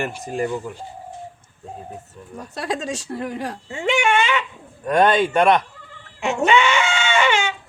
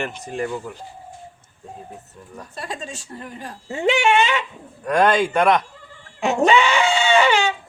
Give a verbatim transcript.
সিলে বকল দেখি বিসমিল্লাহ সাকা দরিস না এই দাঁড়া